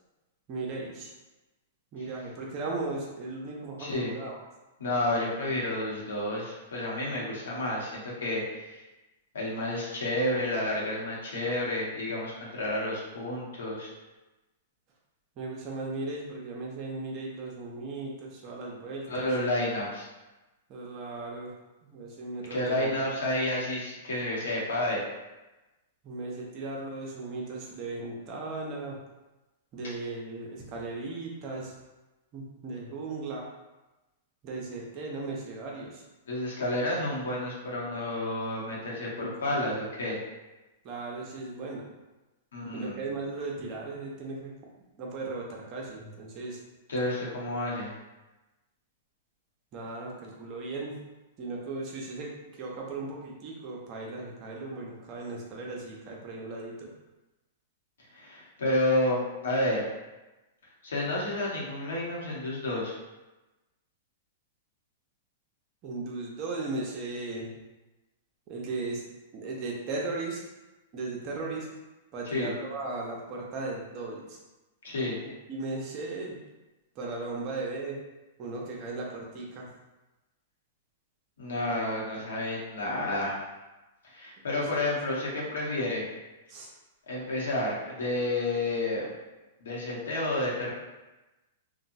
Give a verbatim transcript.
Mire, mira, que porque éramos el único mapa que Sí. jugaba. No, yo prefiero los dos. Pues a mí me gusta más. Siento que el más es chévere, la larga es más chévere, digamos, para entrar a los puntos. Me gusta más Mirage porque ya me sé en Mirage los humitos, todas las Todos los vueltas. lineups. Claro, ese me ¿Qué rayé. lineups hay así que sepa? A ver. Me sé tirar los humitos de ventana, de escaleritas, de jungla, de C T, no me sé varios. Las escaleras son buenos para uno meterse por palas, ¿o qué? Claro, sí es bueno. Lo que Mm, es más duro de tirar es que tiene que, no puede rebotar casi. Entonces, entonces, ¿usted cómo hace? nada, calculo bien. Sino que si usted se equivoca por un poquitico, paila, se cae el humo y no cae en la escalera, sí cae por ahí un ladito. Pero, a ver, ¿usted no se usa ningún lineups en dos dos? En Dus dos me sé el que es el de Terrorist, desde Terrorist, para Sí, tirarlo a la puerta de Doubles. sí. Y me sé para la bomba de B, uno que cae en la puertica. No, no sabe nada. Pero, por ejemplo, ¿usted qué prefiere? ¿Empezar de, de C T o de terror?